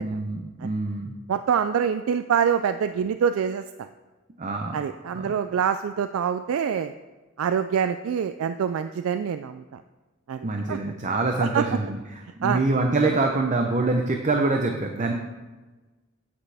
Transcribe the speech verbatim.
హ్మ్. అది. హ్మ్. మొత్తం అందరూ ఇంటిల్లిపాది ఓ పెద్ద గిన్నెతో చేసేస్తారు. ఆ! అది. అందరూ అవును. గ్లాసులతో తాగితే ఆరోగ్యానికి ఎంతో మంచిదని నేను నమ్ముతాను. అది. మంచిదండి. చాలా సంతోషమండి. ఆ! మీ వంటలే కాకుండా బోలెడన్ని చిట్కాలు గూడా చెప్పారు. ధన్